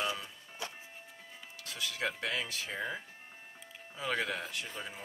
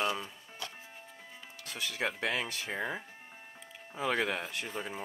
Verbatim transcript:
Um, so she's got bangs here. Oh, look at that. She's looking more